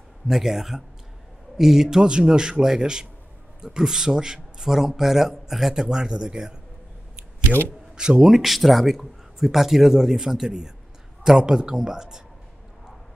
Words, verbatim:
na guerra, e todos os meus colegas, professores, foram para a retaguarda da guerra. Eu, que sou o único estrábico, fui para atirador de infantaria, tropa de combate.